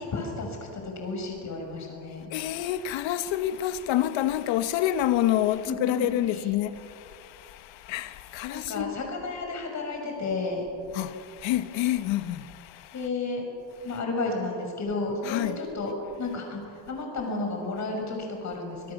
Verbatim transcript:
パスタ作った時美味しいって言われましたね。えー、からすみパスタ、またなんかおしゃれなものを作られるんですね。からすみ。なんか魚屋で働いてて、あ、えええうんうん、で、まあ、アルバイトなんですけど、はい、ちょっとなんか余ったものがもらえる時とかあるんですけど。